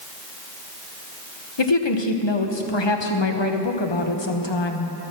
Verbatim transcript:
If you can keep notes, perhaps you might write a book about it sometime.